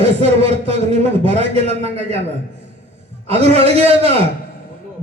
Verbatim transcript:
ಹೆಸರು ಬರ್ತದ ನಿಮಗ್ ಬರಂಗಿಲ್ಲ ಅಂದಂಗ ಆಗ್ಯಾದ. ಅದ್ರೊಳಗೆ ಅದ